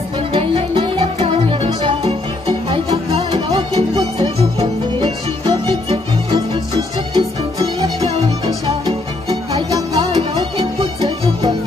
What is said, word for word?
(no speech)